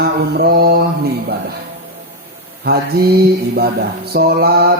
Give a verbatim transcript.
Umroh ini ibadah, haji ibadah, sholat